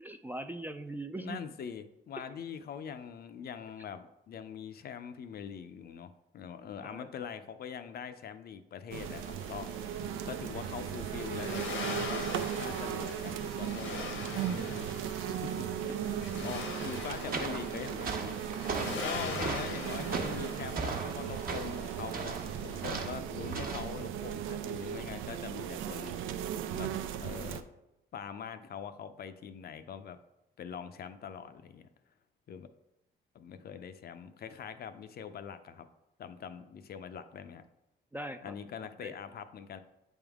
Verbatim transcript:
วาร์ดี้ยังมีนั่นสิวาร์ดี้เขายังยังแบบยังมีแชมป์พรีเมียร์ลีกอยู่เนาะเออเอาไม่เป็นไรเขาก็ยังได้แชมป์ลีกประเทศนะก็ก็ถือว่าเขาฟูลฟิลเลยก็คือก็จะไม่ดีก็อย่างนี้ก็อย่างน้อยมีแชมป์ก็ลงทุนเขาก็ลุ้นให้เขาลงทุนไม่งั้นก็จะมีอย่างปามาดเขาว่าเขาไปทีมไหนก็แบบเป็นรองแชมป์ตลอดอะไรเงี้ยคือแบบไม่เคยได้แชมป์คล้ายๆกับมิเชลบัลลักอะครับจำจำมิเชลบัลลักได้ไหมครับได้อันนี้ก็นักเตะอาภัพเหมือนกัน